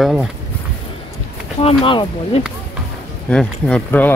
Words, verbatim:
Hvala malo bolje. Je, neutrala.